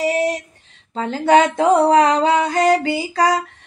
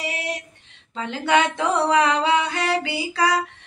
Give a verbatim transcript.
पलंगा तो आवा है बीका